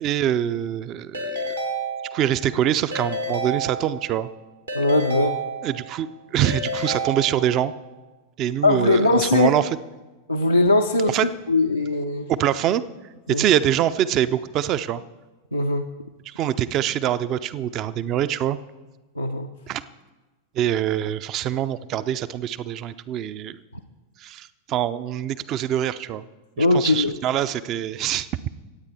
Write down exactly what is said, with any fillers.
Et heu, du coup, il restait collé, sauf qu'à un moment donné, ça tombe, tu vois? Ouais, bah, ouais. Et du coup et du coup, ça tombait sur des gens et nous, Ah, vous les heu, à ce moment-là, en lancez? fait Vous les lancez au en fait, truc et au plafond et tu sais, il y a des gens, en fait, il y avait beaucoup de passages, tu vois? Mmh mh. Du coup, on était cachés derrière des voitures ou derrière des murets, tu vois? Mmh mh. Et heu, forcément, nous on regardait, ça tombait sur des gens et tout et enfin, on explosait de rire, tu vois? Et je pense OK. ce souvenir-là, c'était